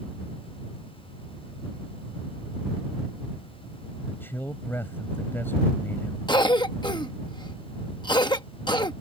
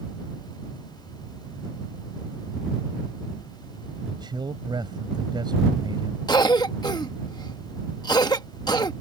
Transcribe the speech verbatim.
The chill breath of the desert made him